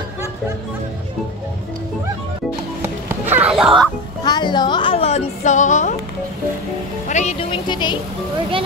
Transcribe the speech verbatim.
Hello. Hello, Alonso. What are you doing today? We're gonna